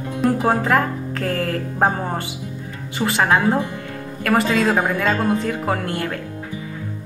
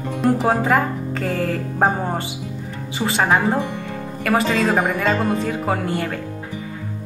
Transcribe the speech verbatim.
Un contra que vamos subsanando, hemos tenido que aprender a conducir con nieve.